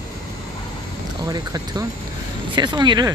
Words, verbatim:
어가리 카툰 새송이를